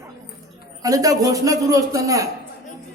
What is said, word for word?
आणि त्या घोषणा सुरू असताना